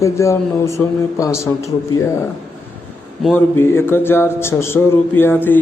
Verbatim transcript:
હજાર નવસો ને પાસઠ રૂપિયા. મોરબી એક હજાર છસો રૂપિયાથી